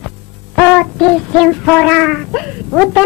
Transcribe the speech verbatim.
Pote sem fora,